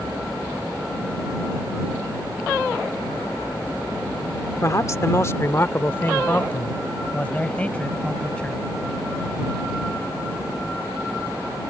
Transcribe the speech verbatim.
Perhaps the most remarkable thing about them was their hatred of the church.